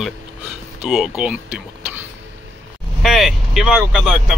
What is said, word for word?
tuo kontti, mutta... Hei, kiva kun katsoitte